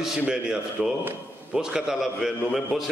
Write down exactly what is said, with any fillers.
Τι σημαίνει αυτό, πώς καταλαβαίνουμε, πώς